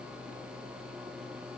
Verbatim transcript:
(no speech)